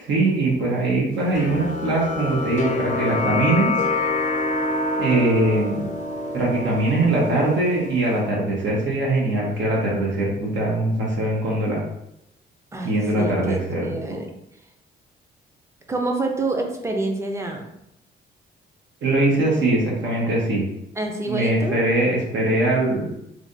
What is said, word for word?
Sí, y pues ahí pues hay unas plazas, como te digo, para que las camines, eh, para que camines en la tarde y al atardecer sería genial que al atardecer tú te hagas un paseo en góndola Ay, viendo el sí, qué atardecer. chévere. ¿Cómo fue tu experiencia allá? Lo hice así, exactamente así. ¿Así Me igualito? esperé, esperé al,